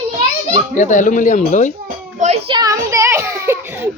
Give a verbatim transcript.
এটা অ্যালুমিনিয়াম লই পয়সা আম দে